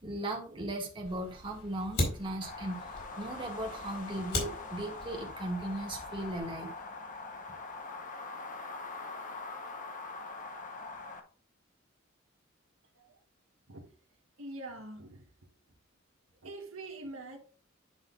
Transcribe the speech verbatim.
Love less about how long it lasts and more about how deeply, deeply it continues to feel alive. Yeah, if we imagine